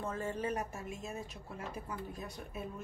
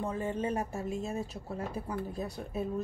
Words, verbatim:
molerle la tablilla de chocolate cuando ya el